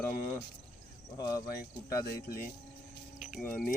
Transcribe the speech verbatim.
ଗରମ ହେବା ପାଇଁ କୁଟା ଦେଇଥିଲି।